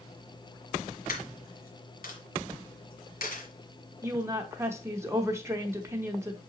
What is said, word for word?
You will not press these overstrained opinions of